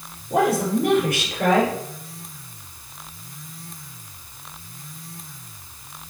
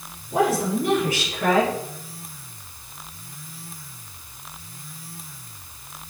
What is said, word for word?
"What is the matter?" she cried.